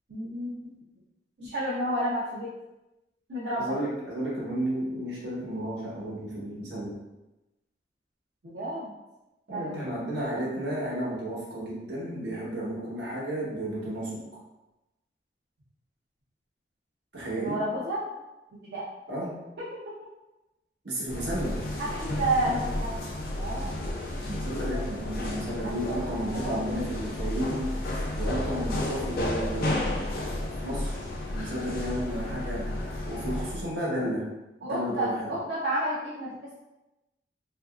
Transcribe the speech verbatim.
إمم، مش حلو إن هو قلبك في بيت عايز مدرسة. أقول لِك عايز أقول لِك كمان مشكلة إن هو شقّة في الكنيسة من بجد! آه، يعني إحنا عندنا عيلتنا عيلة متوافقة جدًا، بيحبّوا يعملوا كل حاجة ب بتناسق. من تخيّلي؟ ورا جوزها؟ بجد آه، بس في المسلّة، أحلى آه. مسلّة جدًا، يعني المسلّة دي أرقى منطقة عندنا في الفيوم، وأرقى منطقة في في مصر، المسلّة دي يعني حاجة وفي خصوصًا بقى دلة، دلة وأختك، ضاحية. أختك عملت إيه في نفسها؟